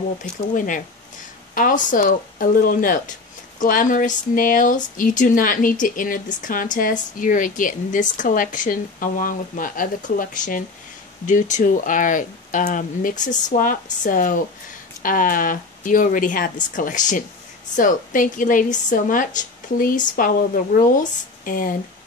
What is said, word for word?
We'll pick a winner. Also, a little note. Glamorous Nails, you do not need to enter this contest. You're getting this collection along with my other collection due to our um, mixer swap. So, uh, you already have this collection. So, thank you ladies so much. Please follow the rules and